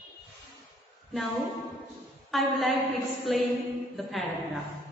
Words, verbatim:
Now, I would like to explain the paragraph.